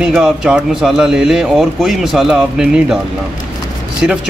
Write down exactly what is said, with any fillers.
आप चाट मसाला ले लें और कोई मसाला आपने नहीं डालना, सिर्फ